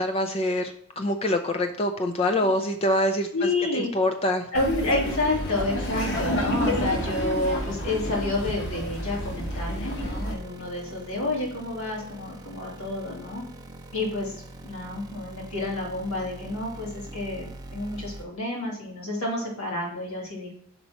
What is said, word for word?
va a ser como que lo correcto o puntual, o si te va a decir: "Pues, ¿qué te Sí, importa?". ah, exacto, exacto, ¿no? O sea, yo, pues, he salido de de ella comentarme, ¿no? En uno de esos de: "Oye, ¿cómo vas? ¿Cómo cómo va todo?", ¿no? Y pues, no, me tiran la bomba de que: "No, pues es que tengo muchos problemas y nos estamos separando", y yo así de